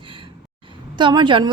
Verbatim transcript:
তো আমার জন্ম